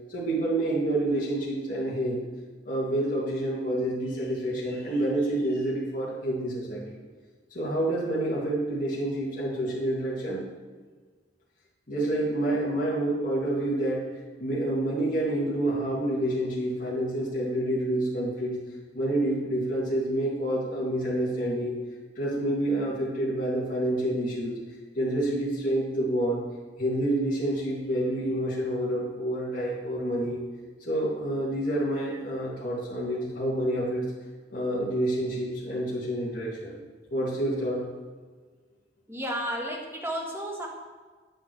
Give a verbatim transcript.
So people may ignore relationships and health. Uh, wealth obsession causes dissatisfaction and balance is necessary for healthy society. So how does money affect relationships and social interaction? Just like my my whole point of view that ma- uh, money can improve harm relationship, financial stability, reduce conflicts. Money di- differences may cause a misunderstanding. Trust may be affected by the financial issues. Generosity strengthens the bond. Healthy relationship value emotion over over time over money. So uh, these are my uh, thoughts on it. How money affects uh, relationships and social interaction. What's your thought? Yeah, like it also